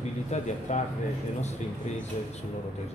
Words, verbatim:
di attrarre le nostre imprese sul loro territorio.